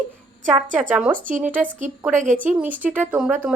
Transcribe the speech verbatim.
চার চা চামচ, চিনিটা স্কিপ করে গেছি। মিষ্টিটা তোমরা তোমার